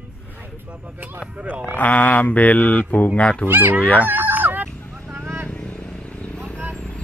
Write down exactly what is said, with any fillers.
Ambil bunga dulu ya.